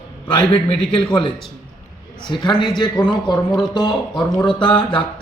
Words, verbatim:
private medical college, সেখানে যে কোনো কর্মরত কর্মরতা ডাক্তার